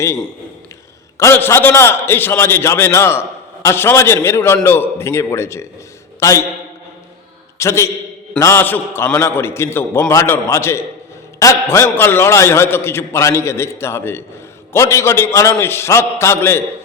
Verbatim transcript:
নেই, কারণ সাধনা এই সমাজে যাবে না, আর সমাজের মেরুদণ্ড ভেঙে পড়েছে। তাই ক্ষতি না আসুক কামনা করি, কিন্তু ব্রহ্মাণ্ডর মাঝে এক ভয়ঙ্কর লড়াই হয়তো কিছু প্রাণীকে দেখতে হবে। কোটি কোটি মানুষ সৎ থাকলে